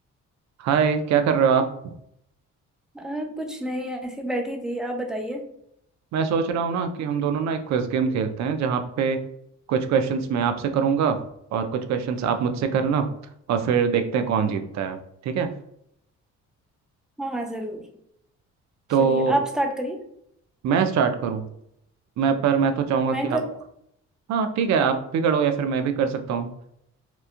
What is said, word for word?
हाय, क्या कर रहे हो आप? आ, कुछ नहीं, ऐसी बैठी थी। आप बताइए। मैं सोच रहा हूँ ना कि हम दोनों ना एक क्विज गेम खेलते हैं जहाँ पे कुछ क्वेश्चंस मैं आपसे करूँगा और कुछ क्वेश्चंस आप मुझसे करना, और फिर देखते हैं कौन जीतता है। ठीक है? हाँ हाँ, जरूर। तो चलिए, आप स्टार्ट करिए। मैं स्टार्ट करूँ? मैं पर मैं तो चाहूँगा कि मैं कर। आप। हाँ ठीक है, आप भी करो या फिर मैं भी कर सकता हूँ।